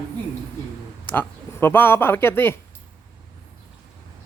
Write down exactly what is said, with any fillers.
อ่ะป้าป้าเอาปลาไปเก็บดิ